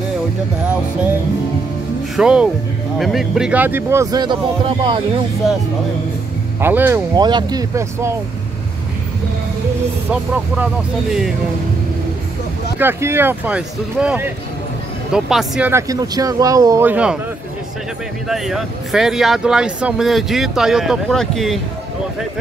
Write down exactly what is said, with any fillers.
oitenta reais, cem. Show! Ah, meu amigo, obrigado e boas vendas, bom trabalho, viu? Sucesso, valeu. Valeu, olha aqui, pessoal. Só procurar nosso amigo. Fica aqui, rapaz, tudo bom? Tô passeando aqui no Tianguá hoje, ó. Seja bem-vindo aí, ó. Feriado lá em São Benedito, aí eu tô por aqui.